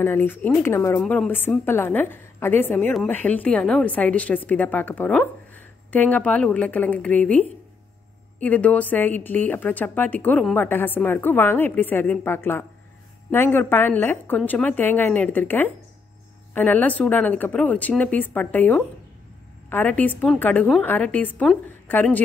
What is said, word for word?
banana leaf. இன்னைக்கு நம்ம ரொம்ப ரொம்ப சிம்பிளான அதே சமயம் ரொம்ப ஹெல்தியான ஒரு சைட் டிஷ் ரெசிபி தான் பார்க்க போறோம். தேங்காய் பால் உருளைக்கிழங்கு கிரேவி. இது தோசை, இட்லி, அப்புறம் சப்பாத்திக்கு ரொம்ப அட்டகாசமா இருக்கும். வாங்க எப்படி செய்யறதுன்னு பார்க்கலாம். நான் இங்க ஒரு panல கொஞ்சமா தேங்காய் எண்ணெய் எடுத்துர்க்கேன். அது நல்லா சூடானதுக்கு அப்புறம் ஒரு சின்ன பீஸ் பட்டையும், அரை டீஸ்பூன் கடுகும், அரை டீஸ்பூன் கருஞ்சி